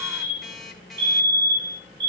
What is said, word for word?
(no speech)